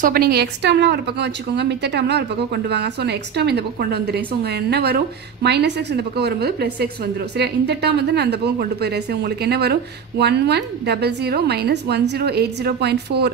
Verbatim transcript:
So அப்போ நீங்கள் X டேர்ம்லாம் ஒரு பக்கம் வச்சுக்கோங்க, மித்த டேர்ம்லாம் ஒரு பக்கம் கொண்டு வாங்க. ஸோ நான் எக்ஸ் டேர்ம் இந்த பக்கம் கொண்டு வந்துடுறேன். ஸோ உங்கள் என்ன வரும், மைனஸ் எக்ஸ் இந்த பக்கம் வரும்போது ப்ளஸ் எக்ஸ் வந்துடும். சரியா, இந்த டேர்ம் வந்து நான் அந்த பக்கம் கொண்டு போயிடுறேன். ஸோ உங்களுக்கு என்ன வரும், one one double zero minus one zero eight zero point four